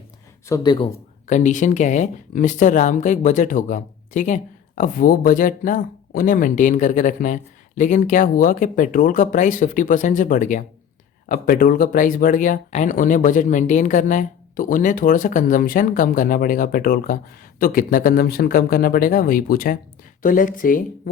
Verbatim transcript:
सो अब देखो कंडीशन क्या है, मिस्टर राम का एक बजट होगा, ठीक है। अब वो बजट ना उन्हें मेंटेन करके रखना है, लेकिन क्या हुआ कि पेट्रोल का प्राइस फिफ्टी परसेंट से बढ़ गया। अब पेट्रोल का प्राइस बढ़ गया एंड उन्हें बजट मेंटेन करना है, तो उन्हें थोड़ा सा कंजम्पशन कम करना पड़ेगा पेट्रोल का। तो कितना कंजम्पशन कम करना पड़ेगा वही पूछा है। तो लेट्स से